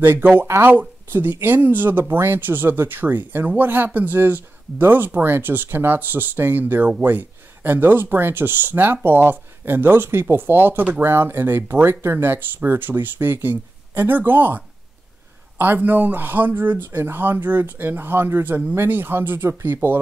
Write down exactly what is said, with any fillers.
They go out to the ends of the branches of the tree. And what happens is those branches cannot sustain their weight. And those branches snap off, and those people fall to the ground, and they break their necks, spiritually speaking, and they're gone. I've known hundreds and hundreds and hundreds and many hundreds of people